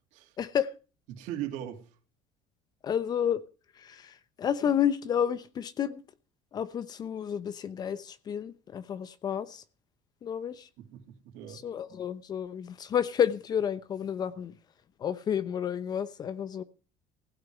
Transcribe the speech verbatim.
Die Tür geht auf. Also, erstmal will ich, glaube ich, bestimmt ab und zu so ein bisschen Geist spielen. Einfach aus Spaß, glaube ich. Ja. So, also, so wie zum Beispiel an die Tür reinkommende Sachen aufheben oder irgendwas. Einfach so.